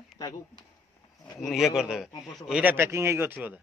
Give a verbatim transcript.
ଇଏ କରିଦେବେ। ଏଇଟା ପ୍ୟାକିଂ ହେଇକି ଅଛି ବୋଧେ?